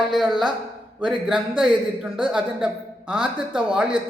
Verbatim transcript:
ഉള്ള ഒരു ഗ്രന്ഥം എഴുതിയിട്ടുണ്ട്. അതിൻ്റെ ആദ്യത്തെ വാള്യത്തിൽ